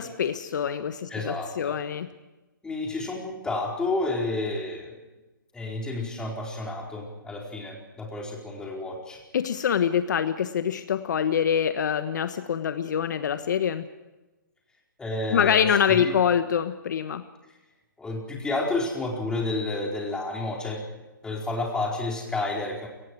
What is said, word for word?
spesso in queste Esatto. situazioni. Mi ci son buttato, ehm, e niente, mi ci sono appassionato alla fine, dopo la seconda rewatch. E ci sono dei dettagli che sei riuscito a cogliere, uhm, nella seconda visione della serie? Magari Ehm, non avevi sì. colto prima. Uhm, più che altro le sfumature del dell'animo, ceh per farla facile Skyler che